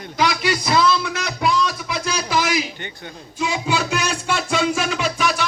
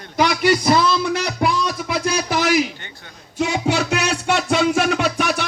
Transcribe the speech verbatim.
ताकि शाम ने पांच बजे ताई जो प्रदेश का जन जन बच्चा